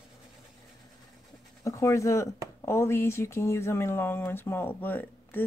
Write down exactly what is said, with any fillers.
Of course, uh, all these you can use them in long or in small, but this